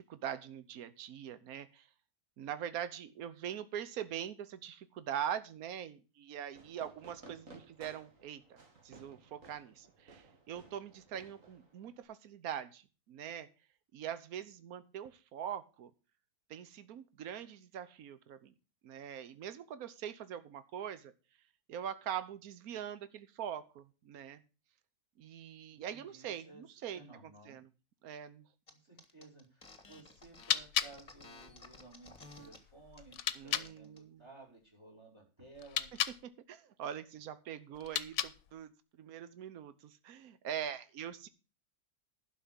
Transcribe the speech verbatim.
dificuldade no dia a dia, né. Na verdade, eu venho percebendo essa dificuldade, né, e e aí algumas coisas me fizeram: "Eita, preciso focar nisso". Eu tô me distraindo com muita facilidade, né, e às vezes manter o foco tem sido um grande desafio para mim, né. E mesmo quando eu sei fazer alguma coisa, eu acabo desviando aquele foco, né. E aí eu não Uhum, isso sei, é não sei o super que tá normal. acontecendo. É. Com certeza. Você, por acaso, usa muito o telefone, fica vendo o Hum. tablet, rolando a tela? Olha que você já pegou aí do dos primeiros minutos. É, eu